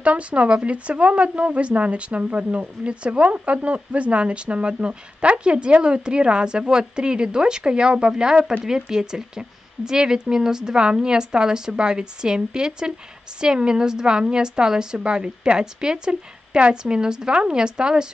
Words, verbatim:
Потом снова в лицевом одну, в изнаночном в одну, в лицевом одну, в изнаночном одну. Так я делаю три раза. Вот три рядочка я убавляю по две петельки. девять минус два мне осталось убавить семь петель. семь минус два мне осталось убавить пять петель. пять минус два мне осталось